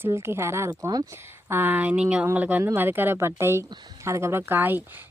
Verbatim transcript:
Silky ஹேராக இருக்கும். நீங்கள் உங்களுக்கு வந்து மதுக்கரை பட்டை, அதுக்கப்புறம் காய்